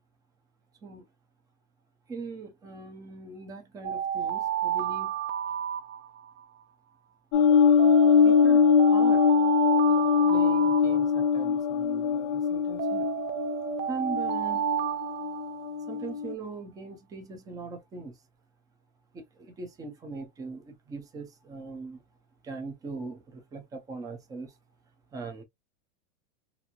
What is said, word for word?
So in um, that kind of things, I believe people are playing games at times, and uh, sometimes yeah, and uh, sometimes you know games teach us a lot of things. It, it is informative. It gives us um, time to reflect upon ourselves and